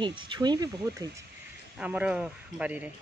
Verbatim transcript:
छुई भी बहुत आमर बारी रे।